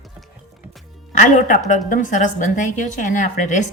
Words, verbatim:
આ લોટ આપણો એકદમ સરસ બંધાઈ ગયો છે, એને આપણે રેસ્ટ